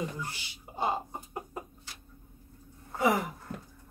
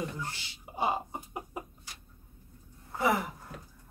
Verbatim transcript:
啊！